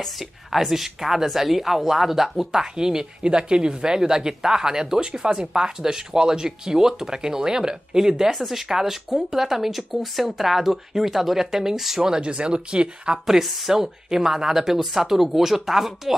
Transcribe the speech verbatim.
desce as escadas ali ao lado da Utahime e daquele velho da guitarra, né, dois que fazem parte da escola de Kyoto, pra quem não lembra, ele desce as escadas completamente concentrado e o Itadori até menciona, dizendo que a pressão emanada pelo Satoru Gojo tava, pô,